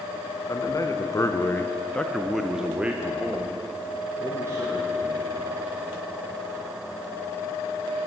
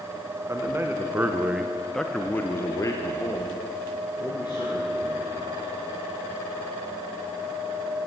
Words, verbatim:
On the night of the burglary, Doctor Wood was away from home. Only Senator